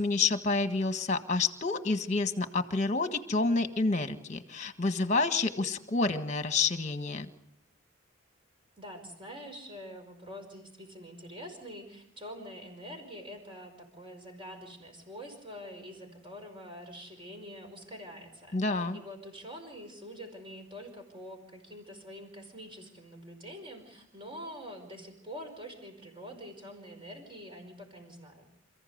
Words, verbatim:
еще появился. А что известно о природе темной энергии, вызывающей ускоренное расширение? Да, ты знаешь, э, вопрос действительно интересный. Темная энергия — это такое загадочное свойство, из-за которого расширение ускоряется. И Да. вот ученые судят они только по каким-то своим космическим наблюдениям, но до сих пор точной природы темной энергии они пока не знают.